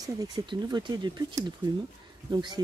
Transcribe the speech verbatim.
Avec cette nouveauté de petite brume, donc c'est